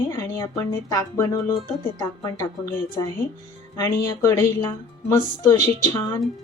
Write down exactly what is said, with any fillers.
आणि आपण ताक बनवलं होतं ते ताक पण टाकून घ्यायचं आहे आणि या कढईला मस्त अशी छान